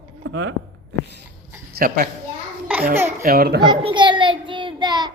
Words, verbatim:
చెప్ప ఎవరితో